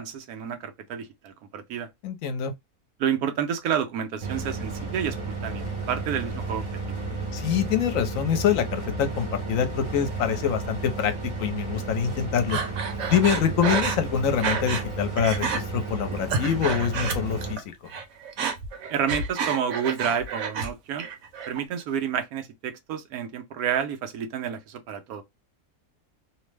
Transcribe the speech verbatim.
avances en una carpeta digital compartida. Entiendo. Lo importante es que la documentación sea sencilla y espontánea, parte del mismo juego creativo. Sí, tienes razón. Eso de la carpeta compartida creo que es- parece bastante práctico y me gustaría intentarlo. Dime, ¿recomiendas alguna herramienta digital para registro colaborativo o es mejor lo físico? Herramientas como Google Drive o Notion permiten subir imágenes y textos en tiempo real y facilitan el acceso para todo.